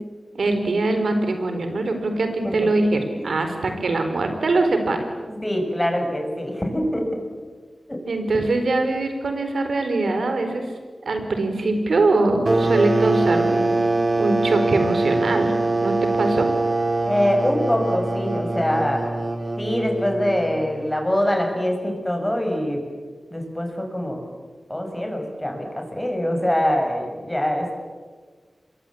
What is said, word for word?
El día del matrimonio, ¿no? Yo creo que a ti te lo dijeron, hasta que la muerte los separe. Sí, claro que sí. Entonces ya vivir con esa realidad a veces al principio suele causar un, un choque emocional, ¿no te pasó? Eh, un poco, sí, o sea, sí, después de la boda, la fiesta y todo, y después fue como, oh cielos, ya me casé, o sea, ya